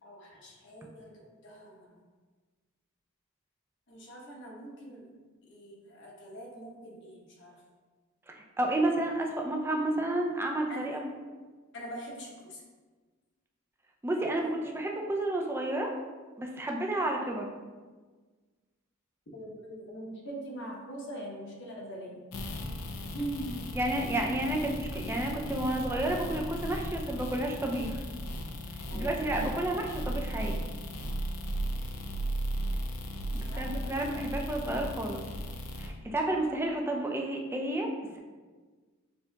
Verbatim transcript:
أوحش حاجة دُقتها، أنا مش عارفة أنا ممكن يبقى أكلات ممكن إيه مش عارفة. أو إيه مثلًا أسوأ مطعم مثلًا عمل أنا طريقة م أنا ما باحبش الكوسة. بُصّي أنا ما كنتش باحب الكوسة وأنا صغيرة، بس حبيتها على كِبَر. إمم، أنا مشكلتي مع الكوسة يعني مشكلة أزلية. إمم، يعني يعني أنا كانت مشك يعني أنا كنت وأنا صغيرة باكل الكوسة محشي بس ما باكلهاش طبيخ، دلوقتي لأ باكلها محشي وطبيخ عادي. بس أنا كنت فعلًا ما باحبهاش وأنا صغيرة خالص. أنتِ عارفة المستحيل يحطها في بُقّي إيه إيه هي؟ الس